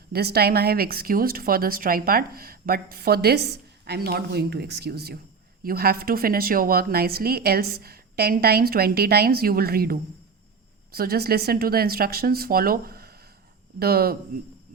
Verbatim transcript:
This time I have excused for this try part, but for this I'm not going to excuse you. You have to finish your work nicely, else ten times, twenty times you will redo. So just listen to the instructions, follow the